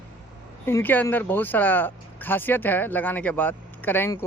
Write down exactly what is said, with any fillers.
इनके अंदर बहुत सारा खासियत है लगाने के बाद। क्रैंक